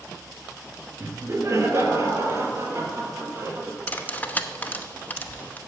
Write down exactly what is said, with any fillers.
(no speech)